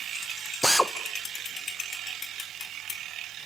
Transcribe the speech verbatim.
(no speech)